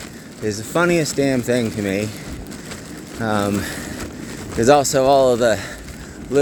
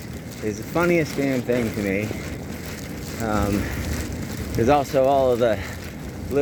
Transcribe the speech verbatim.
is the funniest damn thing to me. Um, there's also all of the